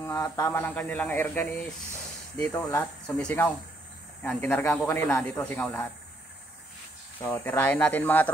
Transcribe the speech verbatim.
Uh, tama ng kanilang airgun is dito lahat sumisingaw. Yan, kinargaan ko kanina, dito singaw lahat. So tirahin natin mga